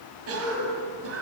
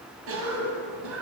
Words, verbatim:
(no speech)